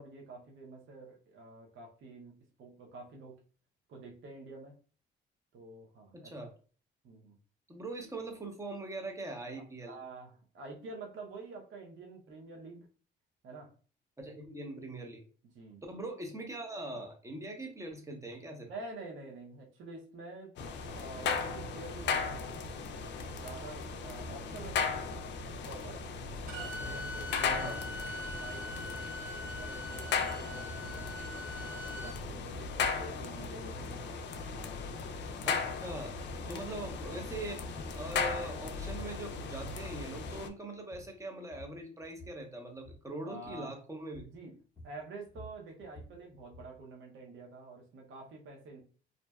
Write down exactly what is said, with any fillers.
और ये काफ़ी फेमस है, काफ़ी काफ़ी लोग को देखते हैं इंडिया में, तो हाँ। अच्छा, तो ब्रो इसका मतलब फुल फॉर्म वगैरह क्या है? आईपीएल आईपीएल मतलब वही आपका इंडियन प्रीमियर लीग है ना। अच्छा, इंडियन प्रीमियर लीग जी। तो ब्रो इसमें क्या इंडिया के प्लेयर्स खेलते हैं क्या? सिर्फ नहीं नहीं नहीं नहीं एक्चुअली इसमें तो मतलब वैसे ऑप्शन में जो जाते हैं ये लोग, तो उनका मतलब ऐसा क्या मतलब एवरेज प्राइस क्या रहता है? मतलब करोड़ों की लाखों में जी एवरेज तो देखिए, आईपीएल एक बहुत बड़ा टूर्नामेंट है इंडिया का और इसमें काफी पैसे